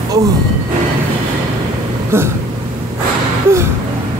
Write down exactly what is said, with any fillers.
Oh.